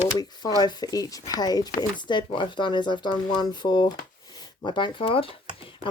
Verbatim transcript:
or week five for each page, but instead what I've done is I've done one for my bank card and